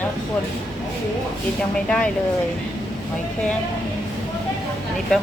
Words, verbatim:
ทุกคนกินยังไม่ได้เลยหอยแครงนี่